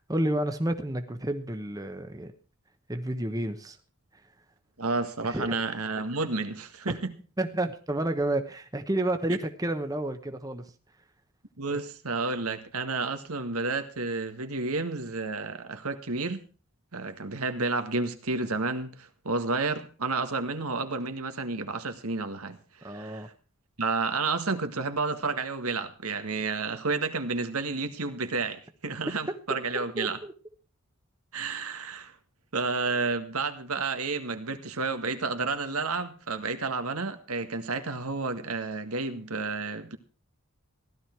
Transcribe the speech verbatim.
قول لي بقى، انا سمعت انك بتحب ال- الفيديو جيمز. اه الصراحة احكي. أنا آه، مدمن. طب انا كمان. احكي لي بقى تاريخك كده من الاول كده خالص. بص هقول لك أنا أصلا بدأت فيديو جيمز، آه، أخويا الكبير آه، كان بيحب يلعب جيمز كتير زمان وهو صغير. أنا أصغر منه، هو أكبر مني مثلا يجي بعشر سنين ولا حاجة. اه. فأنا أصلا كنت بحب أقعد أتفرج عليه وهو بيلعب، يعني آه، أخويا ده كان بالنسبة لي اليوتيوب بتاعي. أنا بتفرج عليه وهو بيلعب. فبعد بقى ايه ما كبرت شويه وبقيت اقدر انا اللي العب، فبقيت العب انا. آه، كان ساعتها هو آه، جايب